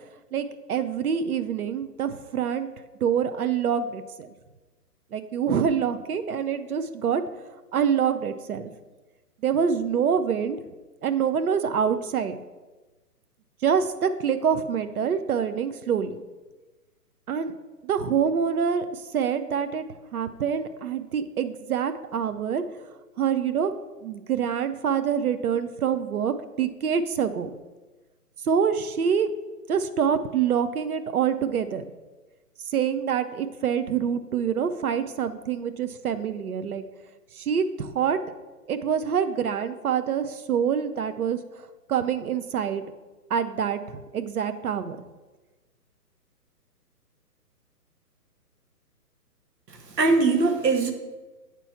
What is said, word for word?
Like every evening the front door unlocked itself. Like you were locking and it just got unlocked itself. There was no wind and no one was outside, just the click of metal turning slowly. And the homeowner said that it happened at the exact hour her, you know, grandfather returned from work decades ago. So she just stopped locking it altogether, saying that it felt rude to, you know, fight something which is familiar. Like she thought it was her grandfather's soul that was coming inside at that exact hour. And you know, is